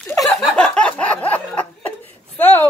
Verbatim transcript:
So